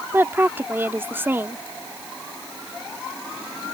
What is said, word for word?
but practically it is the same.